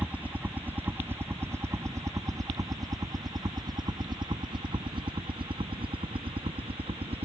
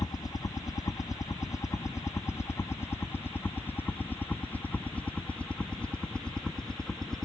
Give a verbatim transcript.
(no speech)